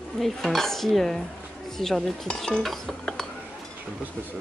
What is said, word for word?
Là, ils font aussi euh, ce genre de petites choses. Je sais pas ce que c'est.